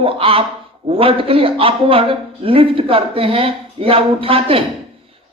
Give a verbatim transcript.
तो आप vertically upward lift करते हैं या उठाते हैं।